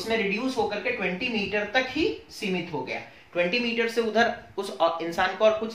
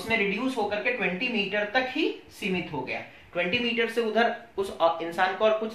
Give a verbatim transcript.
इसमें रिड्यूस होकर के बीस मीटर तक ही सीमित हो गया। बीस मीटर से उधर उस इंसान को और कुछ